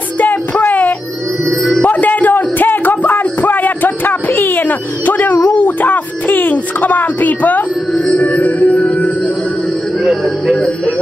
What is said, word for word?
They pray, but they don't take up on prayer to tap in to the root of things. Come on, people.